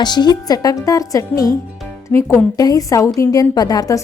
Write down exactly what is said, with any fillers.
अशी ही चटकदार चटणी तुम्ही कोणत्याही साऊथ इंडियन पदार्थ